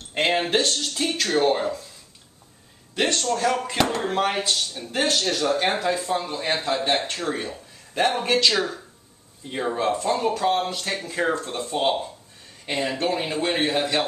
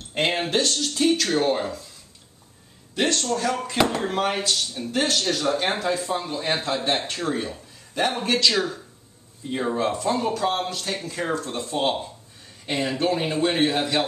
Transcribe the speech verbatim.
And this is tea tree oil. This will help kill your mites, and this is an antifungal, antibacterial. That'll get your, your uh, fungal problems taken care of for the fall. And going into winter, you have health.